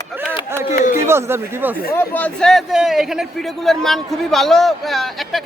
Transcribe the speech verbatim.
কি বলছে কি বলছে ও বলছে যে এখানের পিঠেগুলোর মান খুবই ভালো, একটা